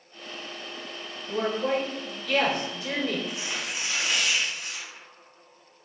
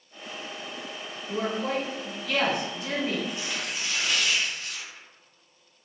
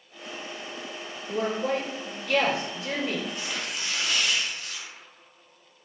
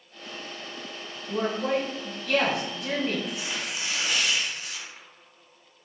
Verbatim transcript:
You are quite, yes, deer meat.